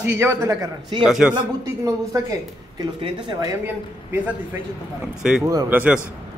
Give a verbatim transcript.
Sí, llévatela, carnal. Sí, gracias. Aquí en la boutique nos gusta que, que los clientes se vayan bien, bien satisfechos, compadre. Sí, gracias.